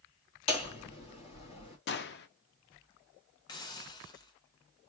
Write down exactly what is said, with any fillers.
(no speech)